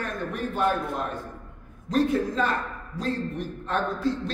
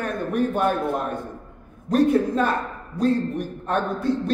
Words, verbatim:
to revitalize it. We cannot, we, we I repeat, we